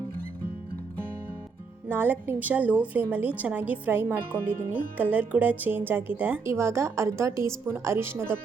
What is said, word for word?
ನಾಲ್ಕು ನಿಮಿಷ ಲೋ ಫ್ಲೇಮಲ್ಲಿ ಚೆನ್ನಾಗಿ ಫ್ರೈ ಮಾಡ್ಕೊಂಡಿದ್ದೀನಿ. ಕಲರ್ ಕೂಡ ಚೇಂಜ್ ಆಗಿದೆ. ಇವಾಗ ಅರ್ಧ ಟೀ ಸ್ಪೂನ್ ಅರಿಶಿಣದ